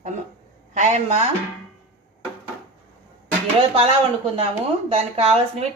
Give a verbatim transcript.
Hi అమ్మ, ఈరోజు పలావ్ వండుకుందాము. దానికి కావాల్సినవి